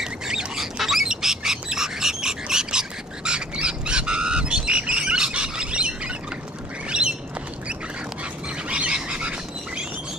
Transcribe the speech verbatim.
(no speech)